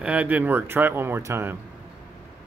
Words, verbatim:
That didn't work. Try it one more time.